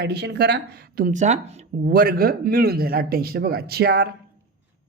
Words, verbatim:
Addition करा, तुमचा वर्ग मिळून जाईल अठ्ठ्याऐंशी. बघा चार